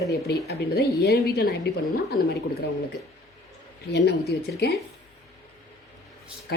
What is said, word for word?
அது எப்படி அப்படின்றத என் வீட்டில் நான் எப்படி பண்ணுவேன்னா அந்த மாதிரி கொடுக்குறேன் உங்களுக்கு. எண்ணெய் ஊற்றி வச்சுருக்கேன்.